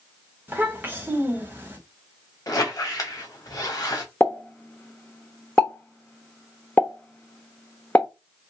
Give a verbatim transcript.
Puppy.